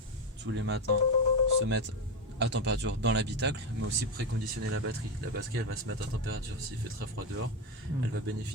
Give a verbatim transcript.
tous les matins se mettre à température dans l'habitacle, mais aussi préconditionner la batterie. La batterie, elle va se mettre à température s'il fait très froid dehors, mmh. elle va bénéficier